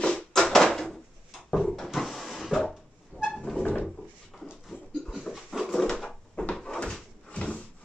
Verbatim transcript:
(no speech)